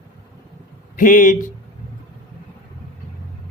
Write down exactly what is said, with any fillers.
page